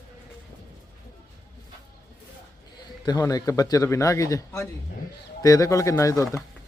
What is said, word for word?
ਤੇ ਹੁਣ ਇੱਕ ਬੱਚੇ ਤੋਂ ਬਿਨਾਂ ਆ ਗਈ ਜੇ? ਹਾਂਜੀ। ਤੇ ਇਹਦੇ ਕੋਲ ਕਿੰਨਾ ਜੀ ਦੁੱਧ?